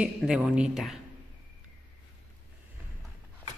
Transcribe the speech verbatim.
de bonita.